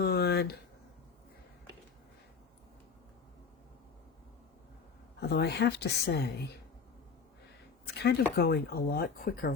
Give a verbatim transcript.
on. Although I have to say, it's kind of going a lot quicker